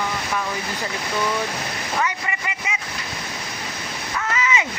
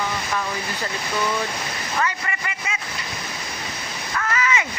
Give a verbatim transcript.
Kahoy dun sa likod. Ay, prepetet! Ay!